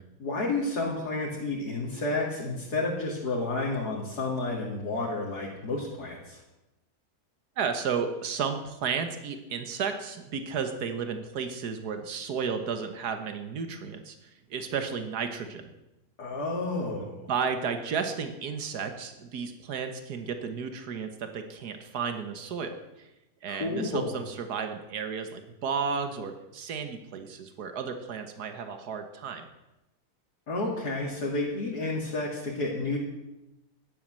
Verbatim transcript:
Why do some plants eat insects instead of just relying on sunlight and water like most plants? Yeah, so some plants eat insects because they live in places where the soil doesn't have many nutrients, especially nitrogen. Oh, By digesting insects, these plants can get the nutrients that they can't find in the soil. And this helps them cool. survive in areas like bogs or sandy places where other plants might have a hard time. Okay, so they eat insects to get nutrients